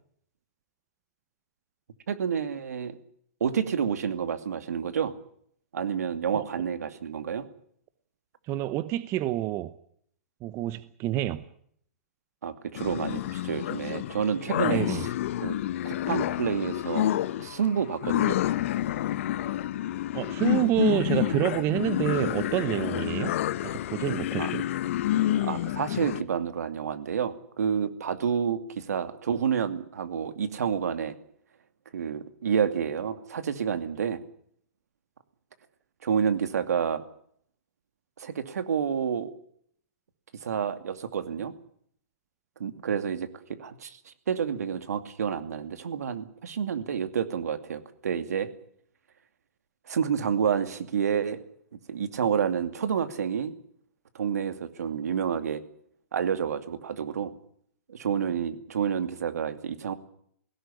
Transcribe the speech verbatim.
최근에 오티티로 보시는 거 말씀하시는 거죠? 아니면 어, 어, 영화관에 가시는 건가요? 저는 오티티로 보고 싶긴 해요. 아, 그 주로 많이 보시죠, 요즘에. 저는 최근에 네네. 그 쿠팡 플레이에서 승부 봤거든요. 어, 승부 제가 들어보긴 했는데 어떤 내용이에요? 보진 못했어요. 아, 그 사실 기반으로 한 영화인데요. 그 바둑 기사 조훈현하고 이창호 간의 그 이야기예요. 사제지간인데 조훈현 기사가 세계 최고 기사였었거든요. 그- 그래서 이제 그게 한 시- 시대적인 배경은 정확히 기억은 안 나는데 천구백팔십 년대 이때였던 것 같아요. 그때 이제 승승장구한 시기에 이제 이창호라는 초등학생이 동네에서 좀 유명하게 알려져가지고 바둑으로 조은현이 조은현 기사가 이제 이창호